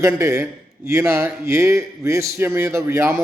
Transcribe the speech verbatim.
ఎందుకంటే ఈయన ఏ వేశ్య మీద వ్యామోహం